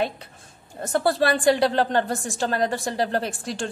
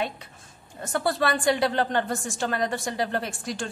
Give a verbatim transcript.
Like suppose one cell develop nervous system, another cell develop excretory